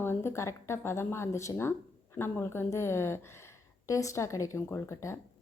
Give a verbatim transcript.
வந்து கரெக்டாக பதமாக இருந்துச்சுன்னா நம்மளுக்கு வந்து டேஸ்ட்டாக கிடைக்கும் கொழுக்கட்டை.